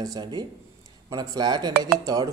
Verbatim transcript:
అండి మనకు ఫ్లాట్ అనేది థర్డ్